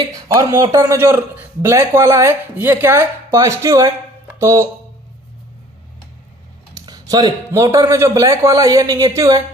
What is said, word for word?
और मोटर में जो ब्लैक वाला है ये क्या है, पॉजिटिव है। तो सॉरी मोटर में जो ब्लैक वाला ये निगेटिव है।